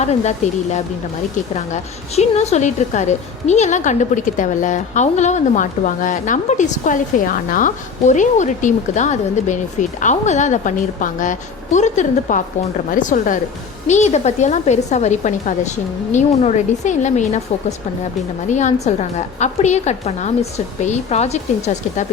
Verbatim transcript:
இருந்தா தெரியல அப்படின்ற மாதிரி கேட்குறாங்க. ஷின்னும் சொல்லிட்டு இருக்காரு, நீ எல்லாம் கண்டுபிடிக்க தேவையில்ல, அவங்களாம் வந்து மாட்டுவாங்க. நம்ம டிஸ்குவாலிஃபை ஆனால் ஒரே ஒரு டீமுக்கு தான் அது வந்து பெனிஃபிட், அவங்க தான் அதை பண்ணியிருப்பாங்க, பொறுத்திருந்து பார்ப்போன்ற மாதிரி சொல்கிறாரு. நீ இதை பற்றியெல்லாம் பெருசாக வரி பண்ணிக்காத ஷின், நீ உன்னோட டிசைனில் மெயினாக ஃபோக்கஸ் பண்ணு அப்படின்ற மாதிரி யான் சொல்கிறாங்க. அப்படியே கட் பண்ணால் மிஸ்டர் பெய் ப்ராஜெக்ட் இன்சார்ஜ் கிட்ட